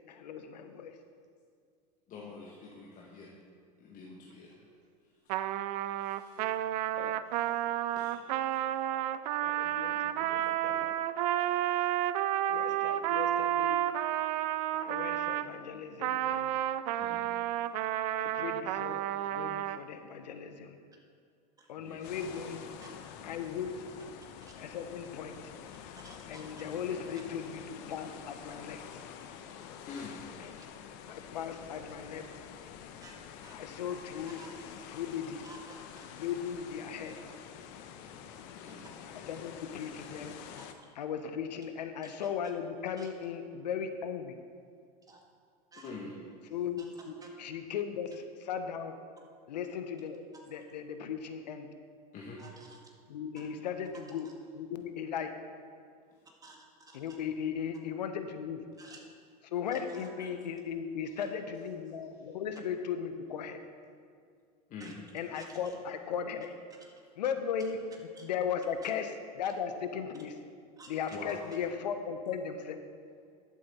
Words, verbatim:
I lost my voice. Don't worry, people you can hear. You'll be able to hear. On my way going, I reached a certain point, and the Holy Spirit told me to pass at my left. I passed at my left. I saw two two ladies waving their head. I started to preach to them. I was preaching, and I saw one lady coming in very angry. So she came and sat down, listened to the the, the, the preaching, and mm-hmm. he started to go a life. He, he, he wanted to leave. So when he, he, he started to leave, the Holy Spirit told me to call her. Mm-hmm. And I called I called her. Not knowing there was a curse that has taken place. They have wow. cursed, they have fought and cursed themselves.